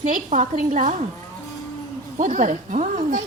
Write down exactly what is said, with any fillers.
Snake பார்க்குறீங்களா? போது பாரு.